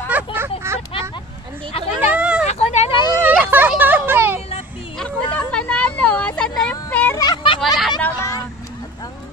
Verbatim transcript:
Andito ako na, ako na naiiyak sa inyo eh. Ako na panalo. Asan na yung pera? Wala naman.